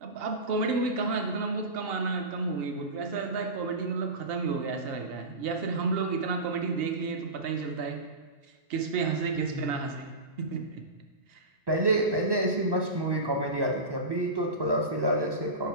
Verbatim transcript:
अब अब comedy movie कहाँ, इतना बहुत कम आना कम हो गई, बोल के ऐसा लगता है कॉमेडी मतलब खत्म ही हो गया ऐसा लग रहा है, या फिर हम लोग इतना कॉमेडी देख लिए तो पता ही चलता है किस पे हंसे किस पे ना हंसे। पहले पहले ऐसी मस्त मूवी कॉमेडी आती थी, अभी तो थोड़ा फिलहाल ऐसे